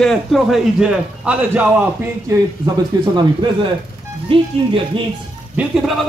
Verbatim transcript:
Trochę idzie, ale działa. Pięknie zabezpieczona imprezę. Wiking jak nic. Wielkie brawa!